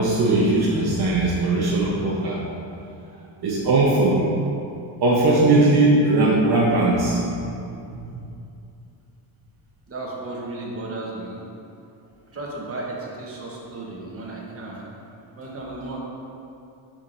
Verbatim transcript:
Also a useless science moderation of hunger is unfor- unfortunately ram- rampant. That's what really bothers me. I try to buy ethically sourced clothing when I can, but I can be more